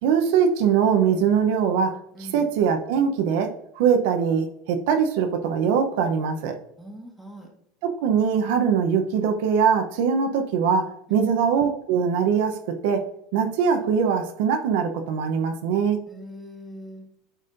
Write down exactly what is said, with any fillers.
遊水地の水の量は季うん。節や天気で増えたり減ったりすることがよくあります。ああ、はい。特に春の雪解けや梅雨の時はうん。水が多くなりやすくて、夏や冬は少なくなることもありますね。へえ。